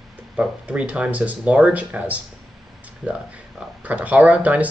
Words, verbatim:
about three times as large as the uh, Pratihara dynasty.